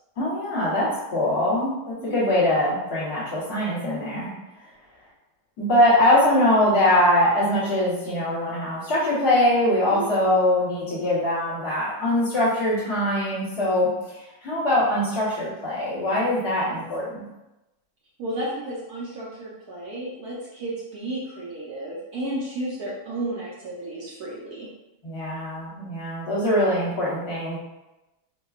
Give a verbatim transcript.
Oh, yeah, that's cool. That's a good way to bring natural science in there. But I also know that as much as, you know, we wanna have structured play, we also need to give them that unstructured time. So, how about unstructured play? Why is that important? Yeah, yeah, those are really important things.